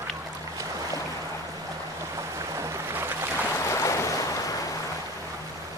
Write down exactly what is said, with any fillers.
(no speech)